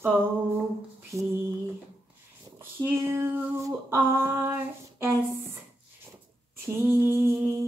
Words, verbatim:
O P Q R S T